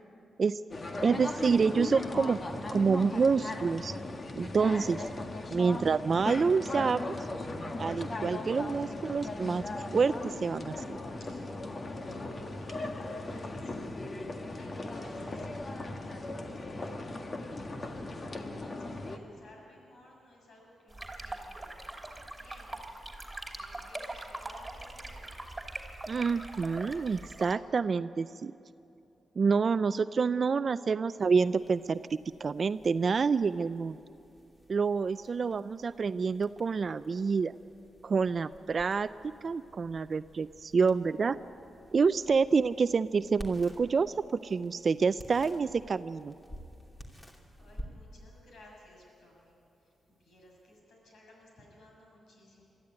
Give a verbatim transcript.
Es, es decir, ellos son como, como músculos. Entonces, mientras más lo usamos, al igual que los músculos, más fuertes se van a hacer. Ujú, exactamente, sí. No, nosotros no nacemos sabiendo pensar críticamente, nadie en el mundo. Lo, eso lo vamos aprendiendo con la vida, con la práctica y con la reflexión, ¿verdad? Y usted tiene que sentirse muy orgullosa porque usted ya está en ese camino. Ay, muchas gracias, Flor. Vieras que esta charla me está ayudando muchísimo.